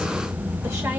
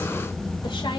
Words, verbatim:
The shiny